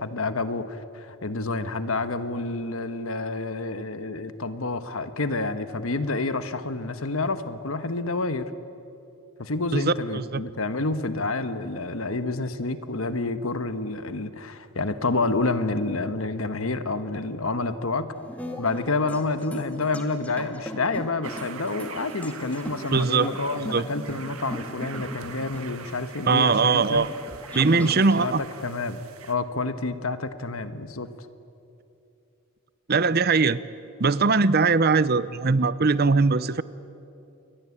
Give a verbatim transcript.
حد عجبه الديزاين، حد عجبه ال- ال- الطباخ كده يعني، فبيبدأ ايه يرشحه للناس اللي يعرفهم، كل واحد ليه دواير. ففي جزء انت بالظبط بالظبط. بتعمله في الدعاية ل- لأي بيزنس ليك، وده بيجر ال... ال... يعني الطبقة الأولى من ال... من الجماهير أو من العملاء بتوعك. بعد كده بقى العملاء دول هيبدأوا يعملوا لك دعاية، مش دعاية بقى بس، هيبدأوا عادي بيتكلموا مثلا عن بالظبط المطعم، أنا بالظبط. أكلت من المطعم الفلاني ده كان جامد مش عارف ايه، اه بيمنشن اه لك اه إن الكواليتي بيمنشنوا اه. بتاعتك تمام. اه الكواليتي بتاعتك تمام بالظبط. لا لا دي حقيقة. بس طبعا الدعاية بقى عايزة مهمة، كل ده مهم، بس